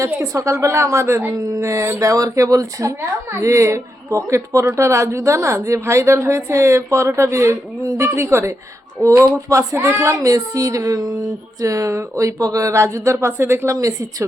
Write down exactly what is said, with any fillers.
আজকে সকালবেলা আমার দেওরকে বলছি যে পকেট পরোটা রাজুদা না যে ভাইরাল হয়েছে পরোটা বিক্রি করে, ও পাশে দেখলাম মেসির ওই রাজুদার পাশে দেখলাম মেসির ছবি।